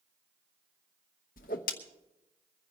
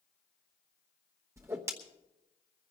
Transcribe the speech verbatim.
(no speech)